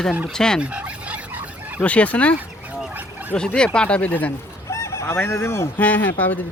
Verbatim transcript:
দেন বুঝছেন রশি আছে না রশি দিয়ে পাটা বেঁধে দেন পা বাইন্ধে দিমু হ্যাঁ হ্যাঁ পা বেঁধে